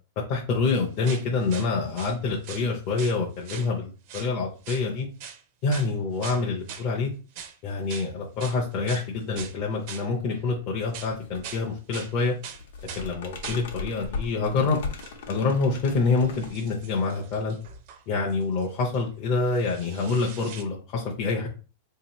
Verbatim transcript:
فتحت الرؤية قدّامي كده إن أنا أعدّل الطريقة شوية وأكلمها بالطريقة العاطفية دي، يعني وأعمل اللي بتقول عليه. يعني أنا بصراحة استريحت جدًا لكلامك، إن ممكن يكون الطريقة بتاعتي كان فيها مشكلة شوية، لكن لمّا قُلت لي الطريقة دي هاجرّبها، هاجرّبها وشايف إن هي ممكن تجيب نتيجة معاها فعلًا. يعني ولو حصل كده يعني هاقول لك برضه لو حصل في أي حاجة.